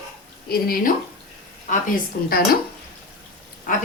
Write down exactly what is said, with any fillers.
ఇది నేను ఆపేసుకుంటాను.